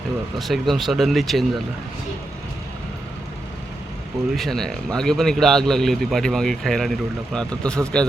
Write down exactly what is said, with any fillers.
हे बघ कसं एकदम सडनली चेंज झालं. पोल्युशन आहे. मागे पण इकडे आग लागली होती पाठीमागे खैराणी रोडला, पण आता तसंच काय